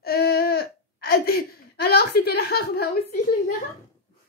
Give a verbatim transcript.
Euh, alors, c'était la Harba aussi, les gars.